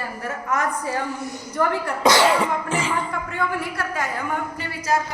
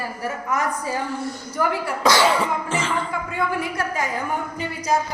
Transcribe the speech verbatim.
अंदर आज से हम जो भी करते हैं हम अपने मत का प्रयोग नहीं करते हैं, हम अपने विचार